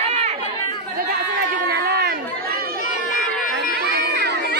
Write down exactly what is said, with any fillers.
Jaga lagi kenalan.